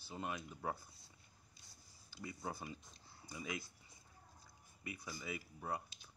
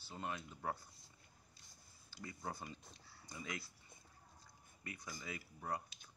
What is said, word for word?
So nice, the broth. Beef broth and, and egg. Beef and egg broth.